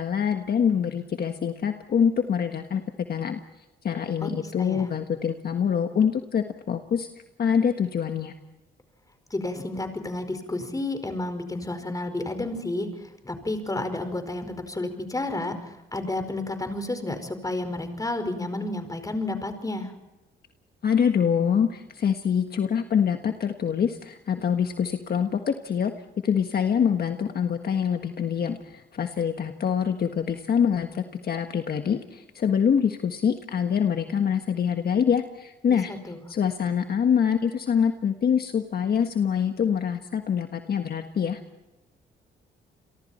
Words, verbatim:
dan memberi jeda singkat untuk meredakan ketegangan. Cara Oh, ini bisa itu ya. bantu tim kamu loh untuk tetap fokus pada tujuannya. Jeda singkat di tengah diskusi emang bikin suasana lebih adem sih. Tapi kalau ada anggota yang tetap sulit bicara, ada pendekatan khusus nggak supaya mereka lebih nyaman menyampaikan pendapatnya? Ada dong, sesi curah pendapat tertulis atau diskusi kelompok kecil itu bisa ya membantu anggota yang lebih pendiam. Fasilitator juga bisa mengajak bicara pribadi sebelum diskusi agar mereka merasa dihargai ya. Nah, Bisa tuh. suasana aman itu sangat penting supaya semuanya itu merasa pendapatnya berarti ya.